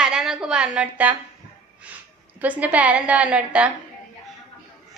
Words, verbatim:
ആരാന്നൊക്കെ പറഞ്ഞെടുത്താ? ഉപ്പൂസിന്റെ പേരെന്താ പറഞ്ഞെടുത്താ?